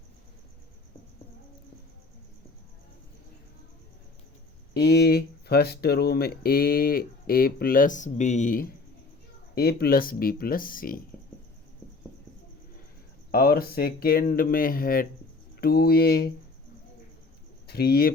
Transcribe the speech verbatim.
ए first row में ए ए plus B ए plus B plus सी, और second में है टू ए थ्री ए